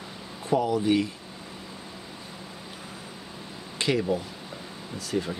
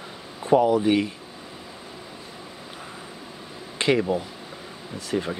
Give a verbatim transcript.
quality cable. Let's see if I can